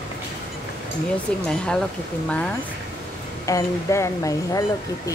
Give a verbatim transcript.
I'm using my Hello Kitty mask and then my Hello Kitty